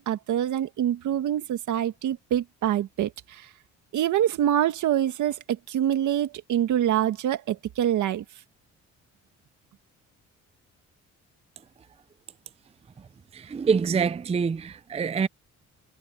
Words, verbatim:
others and improving society bit by bit. Even small choices accumulate into larger ethical life. Exactly.